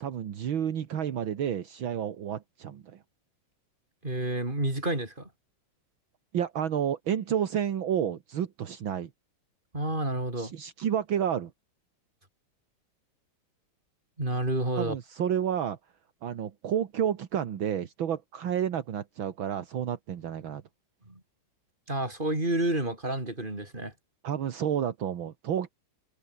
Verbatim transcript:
多分じゅうにかいまでで試合は終わっちゃうんだよ。えー、短いんですか？いや、あの、延長戦をずっとしない。ああー、なるほしど。引き分けがある。なるほど。多分それは、あの、公共機関で人が帰れなくなっちゃうから、そうなってんじゃないかなと。ああ、そういうルールも絡んでくるんですね。多分そうだと思う。東